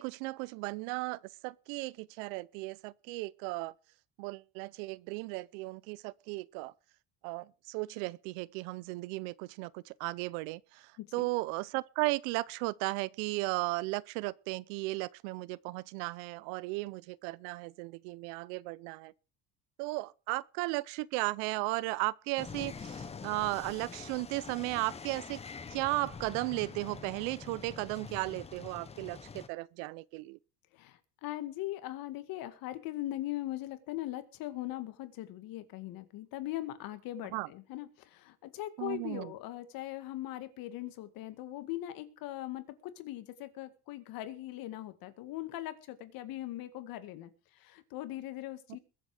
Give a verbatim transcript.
कुछ ना कुछ बनना सबकी एक इच्छा रहती है, सबकी एक अ, बोलना चाहिए एक ड्रीम रहती है, उनकी सबकी एक अ, अ, सोच रहती है कि हम ज़िंदगी में कुछ ना कुछ आगे बढ़ें। तो जी, अ, सबका एक लक्ष्य होता है कि अ, लक्ष्य रखते हैं कि ये लक्ष्य में मुझे पहुँचना है और ये मुझे करना है ज़िंदगी में, आगे बढ़ना है। तो आपका लक्ष्य क्या है? और आपके ऐसे अ, लक्ष्य चुनते समय आपके ऐसे क्या आप कदम लेते हो? पहले छोटे कदम क्या लेते हो आपके लक्ष्य की तरफ जाने के लिए? अ, जी अ, देखिए हर की ज़िंदगी में मुझे लगता है ना लक्ष्य होना बहुत ज़रूरी है कहीं न कहीं, तभी हम आगे हाँ। बढ़ते हैं, है ना? चाहे हुँ, कोई भी हो हुँ। अ, चाहे हमारे पेरेंट्स होते हैं तो वो भी ना एक अ, मतलब कुछ भी जैसे क कोई घर ही लेना होता है तो वो उनका लक्ष्य होता है कि अभी मेरे को घर लेना है। तो धीरे-धीरे उस हुँ, चीज़